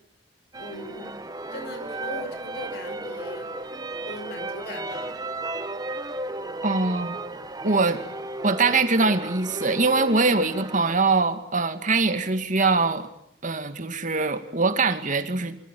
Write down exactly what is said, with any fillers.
嗯，真的能够成就感和嗯满足感吧。哦，我我大概知道你的意思，因为我也有一个朋友，呃，他也是需要，呃，就是我感觉就是